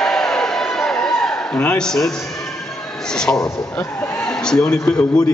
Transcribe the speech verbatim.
And I said, this is horrible. It's the only bit of Woody